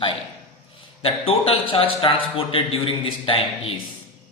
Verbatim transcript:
nine. The total charge transported during this time is